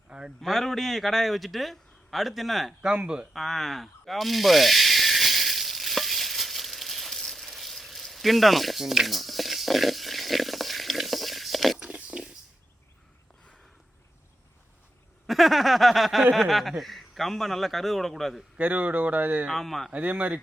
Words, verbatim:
மறுபடியும் கடாயை வச்சுட்டு அடுத்து என்ன கம்பு ஆ கம்பு கிண்டணும் கிண்டணும் கம்பை நல்லா கருவு விடக்கூடாது கருவு விடக்கூடாது ஆமா அதே மாதிரி